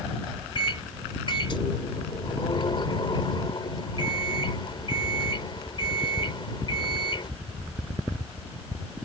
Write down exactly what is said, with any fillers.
(no speech)